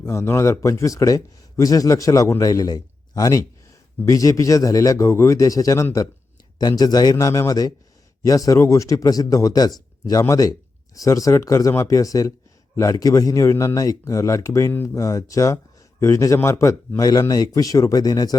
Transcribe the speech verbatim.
दोन हजार पंचवीसकडे विशेष लक्ष लागून राहिलेलं आहे आणि बी जे पीच्या झालेल्या घवघवीत यशाच्या नंतर त्यांच्या जाहीरनाम्यामध्ये या सर्व गोष्टी प्रसिद्ध होत्याच, ज्यामध्ये सरसकट कर्जमाफी असेल, लाडकी बहीण योजनांना एक लाडकी बहीणच्या योजनेच्या मार्फत महिलांना एकवीसशे रुपये देण्याचा